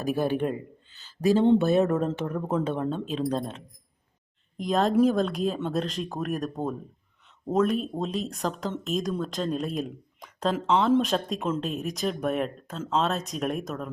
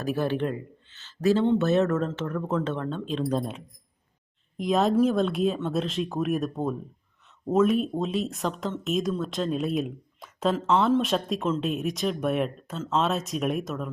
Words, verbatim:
அதிகாரிகள் தினமும் பயாடுடன் தொடர்பு கொண்ட வண்ணம் இருந்தனர். யாக்ஞவல்கிய மகரிஷி கூறியது போல் ஒளி ஒலி சப்தம் ஏதுமற்ற நிலையில் தன் ஆன்ம சக்தி கொண்டே ரிச்சர்ட் பயட் தன் ஆராய்ச்சிகளை தொடர்ந்தார்.